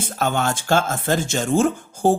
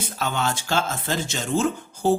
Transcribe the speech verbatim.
इस आवाज का असर जरूर होगा।